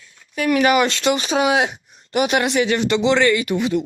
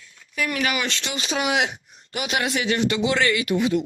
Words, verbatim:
Ty mi dałeś w tą stronę, to teraz jedziesz do góry i tu w dół.